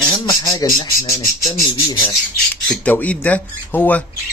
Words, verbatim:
اهم حاجه ان احنا نهتم بيها في التوقيت ده هو